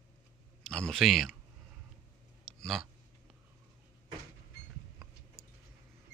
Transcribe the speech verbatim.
何もせんやんな。